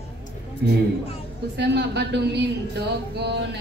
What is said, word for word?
mm. kusema bado mimi mdogo na